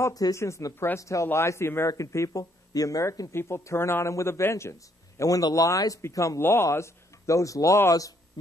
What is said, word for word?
politicians and the press tell lies to the American people, the American people turn on them with a vengeance. And when the lies become laws, those laws